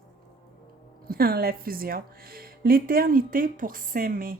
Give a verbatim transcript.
dans la fusion. L'éternité pour s'aimer.